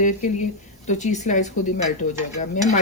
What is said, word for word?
देर के लिए, तो चीज़ स्लाइस खुद ही मेल्ट हो जाएगा। मैं